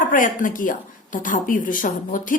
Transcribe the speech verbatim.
प्रयत्न किया, तथापि वृषह नोत्थित